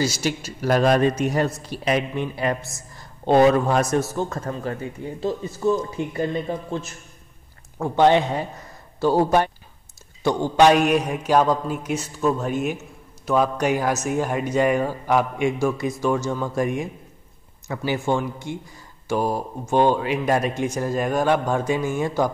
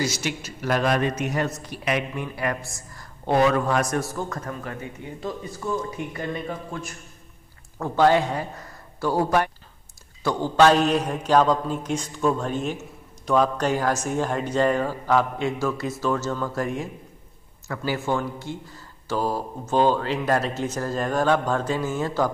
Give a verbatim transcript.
Restrict लगा देती है उसकी एडमिन ऐप्स और वहाँ से उसको ख़त्म कर देती है। तो इसको ठीक करने का कुछ उपाय है। तो उपाय तो उपाय ये है कि आप अपनी किस्त को भरिए तो आपका यहाँ से ये हट जाएगा। आप एक दो किस्त और जमा करिए अपने फ़ोन की तो वो इनडायरेक्टली चला जाएगा। अगर आप भरते नहीं हैं तो आप